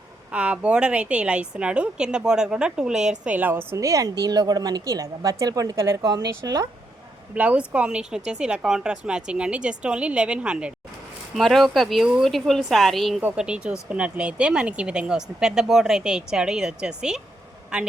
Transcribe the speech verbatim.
Border అయితే ఇలా ఇస్తున్నాడు. కింద బోర్డర్ కూడా టూ లేయర్స్తో ఇలా వస్తుంది. అండ్ దీనిలో కూడా మనకి ఇలాగ బచ్చల పండు కలర్ కాంబినేషన్లో బ్లౌజ్ కాంబినేషన్ వచ్చేసి ఇలా కాంట్రాస్ట్ మ్యాచింగ్ అండి. Just only eleven hundred. మరొక బ్యూటిఫుల్ శారీ ఇంకొకటి చూసుకున్నట్లయితే మనకి ఈ విధంగా వస్తుంది. పెద్ద బోర్డర్ అయితే ఇచ్చాడు. ఇది వచ్చేసి అండ్